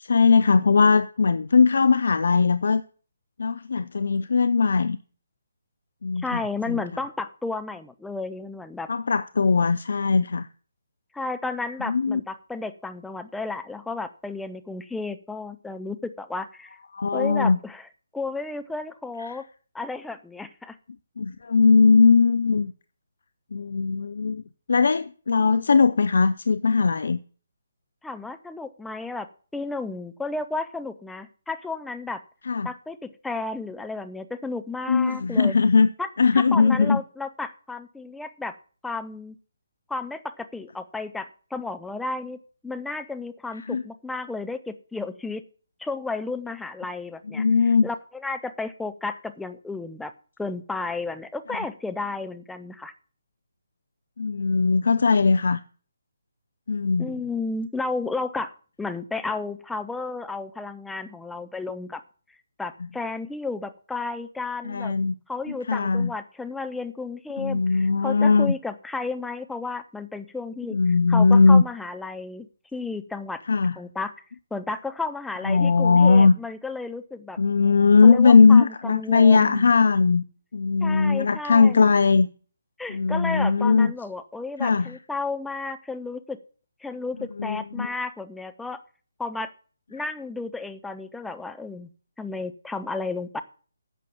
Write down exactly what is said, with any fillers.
ใช่เลยค่ะ เพราะว่าเหมือนเพิ่งเข้ามหาลัย แล้วก็ เนาะ อยากจะมีเพื่อนใหม่ อืมใช่ ค่ะ จริงค่มันเหมือนต้องะ ปรับตัวใหม่หมดเลย มันเหมือนแบบ ต้องปรับตัว ใช่ค่ะ ใช่ ตอนนั้นอแบืบเหมือนม ตั๊กเป็นเด็กต่างจังหวัดด้วยแหละ แล้วก็แบบไปเรียนในกรุงเทพ ก็จะรู้สึกแบบว่า อ๋เฮ้ย แบบ อ กลัวไม่มีเพื่อนคบ อะไรแบบเนี้ย อืม อืม แล้วได้ แล้วสนุกไหมคะ ชีวิตมหาลัย? ถามว่าสนุกไหม แบบปี หนึ่ง ก็เรียกว่าสนุกนะ ถ้าช่วงนั้นแบบค่ตั๊ะ กไม่ติดแฟน หรืออะไรแบบเนี้ย จะสนุกมาอืม กเลย ถ้า ถ้าตอนนั้นเรา เราตัดความซีเรียสแบบความ ความไม่ปกติออกไปจากสมองเราได้นี่ มันน่าจะมีความสุขมาก ๆ เลย ได้เก็บเกี่ยวชีวิตช่วงวัยรุ่นมหาลัยแบบเนี้ย อืเราม ไม่น่าจะไปโฟกัสกับอย่างอื่นแบบเกินไปแบบเนี้ย เออ คก็แอ่ะ บเสียดายเหมือนกันค่ะ อืม เข้าใจเลยค่ะ อืม อืม เรา เรากลับเหมือนไปเอา พาวเวอร์ เอาพลังงานของเราไปลงกับแบบแฟนที่อยู่แบบไกลกัน แฟแบบน เขาอยู่คต่่างจังหวัะ ด ฉันมาเรียนกรุงเทอ๋พ เขาจะคุยอ กับใครไหม เพราะว่ามันเป็นช่วงที่อืเขาก็เข้าม มหาลัยที่จังหวัดค่ของะ ตั๊ก ส่วนตั๊กก็เข้ามหาลอ๋อ ัยที่กรุงเทพ มันก็เลยรู้สึกแบอบ ืม เขาเรียกเปว็่า น ความกังวรักระยะล ห่าง อืใชม รัก่ ทางไกล อืๆ ก็เลยแบบตอนม นั้นแบบว่า โอ๊ย คแบ่บฉันะ เศร้ามาก ฉันรู้สึก ฉันรู้อืสึก sad มม ากแบบเนี้ย ก็พอมานั่งดูตัวเองตอนนี้ก็แบบว่า เออ ทำไมทำอะไรลงไป